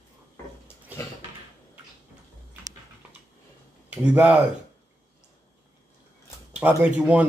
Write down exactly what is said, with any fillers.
You guys, I bet you one